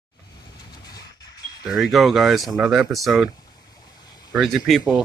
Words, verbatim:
There you go, guys. Another episode. Crazy people.